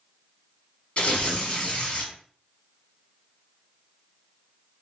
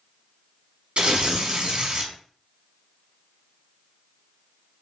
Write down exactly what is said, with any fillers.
(no speech)